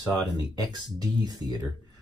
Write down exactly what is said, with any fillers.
Saw it in the X D Theater